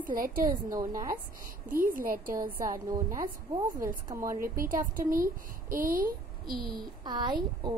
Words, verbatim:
letters known as, these letters are known as vowels. Come on, repeat after me. A, E, I, O.